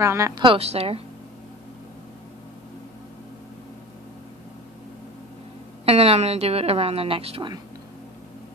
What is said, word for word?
around that post there. And then I'm going to do it around the next one.